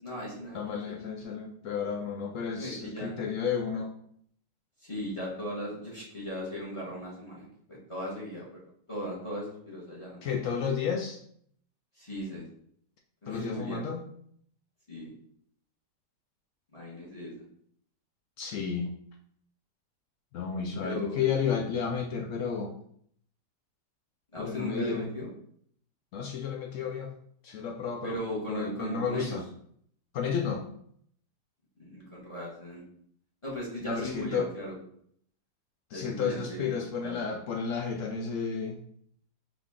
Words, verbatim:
No, ahí sí no me Capaz parece. es ser peor a uno, ¿no? Pero Sí, es sí, ya. criterio de uno. Sí, ya todas las. Yo es que ya se un garronazo, man. Que fue toda seguida, pero toda, toda esa espirosa ya. ¿Que todos los días? Sí, se. ¿Todos los días fumando? Sí. Imagínese eso. Sí. No, muy suave. Pero. Que ya le iba, le iba a meter, pero. ¿A usted nunca le metió? No, sí, yo le metí, obvio. Sí, lo he probado, pero, pero con, el, con, no me con gusta. Ellos. ¿Con ellos no? Con razón. No, pero es que ya no, es que to... claro. Es que todos esos piros ponen la, ponen la jeta en ese.